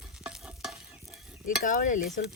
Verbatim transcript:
ಈಗ ಕಾವಲಿಯಲ್ಲಿ ಸ್ವಲ್ಪ